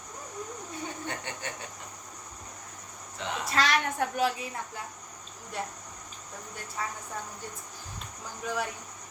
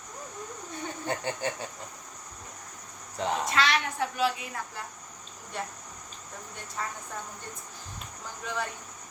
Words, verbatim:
छान असा ब्लॉग येईल आपला उद्या. तर उद्या छान असा म्हणजेच मंगळवारी